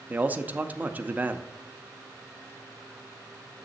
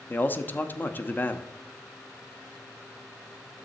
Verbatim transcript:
They also talked much of the battle.